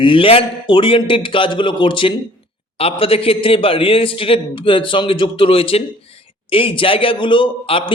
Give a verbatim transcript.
land oriented কাজগুলো করছেন আপনাদের ক্ষেত্রে বা রিয়েল এস্টেটের সঙ্গে যুক্ত রয়েছেন, এই জায়গাগুলো আপনি